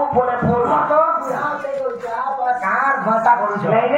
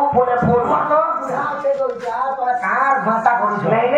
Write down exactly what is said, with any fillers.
फूले फूल car भाषा करू